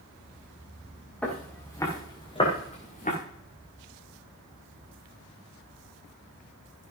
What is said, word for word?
(no speech)